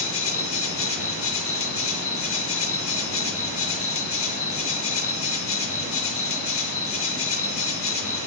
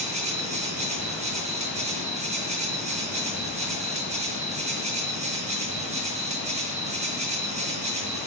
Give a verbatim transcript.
(no speech)